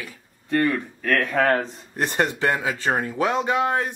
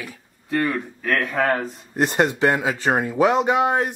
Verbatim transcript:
Dude, it has. This has been a journey. Well, guys.